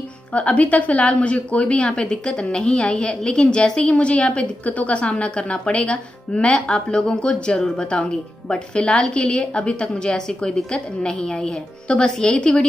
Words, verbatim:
और अभी तक फिलहाल मुझे कोई भी यहाँ पे दिक्कत नहीं आई है, लेकिन जैसे ही मुझे यहाँ पे दिक्कतों का सामना करना पड़ेगा मैं आप लोगों को जरूर बताऊंगी। बट फिलहाल के लिए अभी तक मुझे ऐसी कोई दिक्कत नहीं आई है। तो बस यही थी वीडियो।